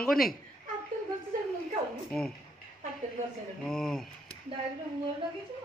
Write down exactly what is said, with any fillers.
कोणी